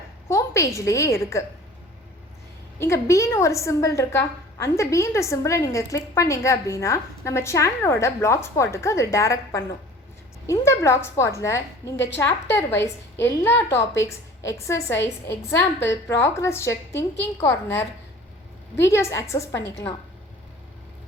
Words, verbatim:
Home பேஜ்லேயே இருக்குது. இங்கே பீன்னு ஒரு சிம்பிள் இருக்கா, அந்த பீன்ற சிம்பிளை நீங்கள் கிளிக் பண்ணிங்க அப்படின்னா நம்ம சேனலோட பிளாக் ஸ்பாட்டுக்கு அது டைரக்ட் பண்ணும். இந்த பிளாக் ஸ்பாட்டில் நீங்கள் சாப்டர் வைஸ் எல்லா topics, exercise, example, progress check, thinking corner, videos access பண்ணிக்கலாம்.